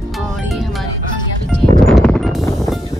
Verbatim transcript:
और ये हमारी तितलियाँ भी चेंज हो रही है।